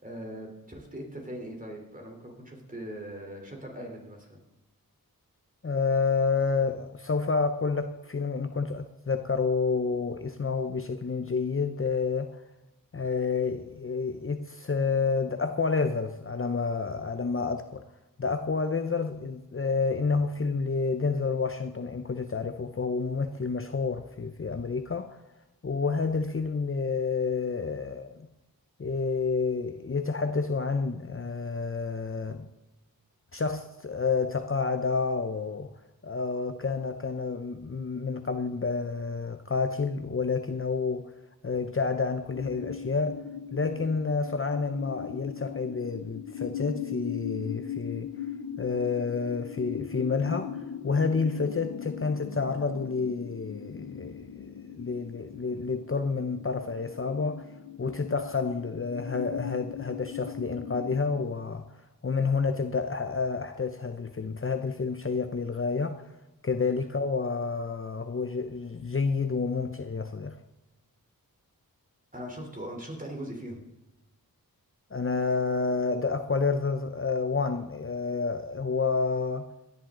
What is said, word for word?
آه شفت ايه انت تاني؟ ايه طيب، انا ممكن اكون شفت شاتر ايلاند مثلا. آه، سوف أقول لك فيلم إن كنت أتذكر اسمه بشكل جيد. آه، آه، It's آه، The Equalizers، على ما على ما أذكر. The Equalizers is- آه، إنه فيلم لدينزل واشنطن، إن كنت تعرفه، فهو ممثل مشهور في في أمريكا. وهذا الفيلم آه، آه، يتحدث عن آه، شخص آه، تقاعد، وكان كان من قبل ب- قاتل، ولكنه آه، ابتعد عن كل هذه الأشياء. لكن آه، سرعان ما يلتقي ب- بفتاة في في آه، في في ملهى. وهذه الفتاة كانت تتعرض ل ل- ل- للظلم من طرف عصابة، وتدخل آه، ه- هذا هذا الشخص لإنقاذها. ومن هنا تبدأ أح- أحداث هذا الفيلم. فهذا الفيلم شيق للغاية كذلك، وهو ج- جيد وممتع يا صديقي. انا شفته. انت شفت انهي جزء فيهم؟ أنا The Aqualers وان هو